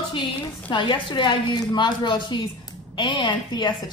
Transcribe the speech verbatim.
cheese. Now yesterday I used mozzarella cheese and Fiesta